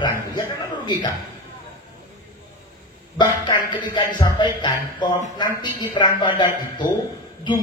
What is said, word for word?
Ya karena merugikan. Bahkan ketika disampaikan bahwa nanti di perang Badar itu